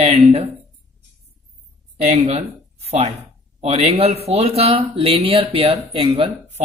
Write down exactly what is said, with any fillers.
and angle five और angle four का linear pair angle